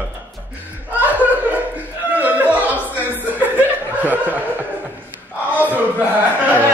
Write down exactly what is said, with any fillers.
You don't have sense. I also bad.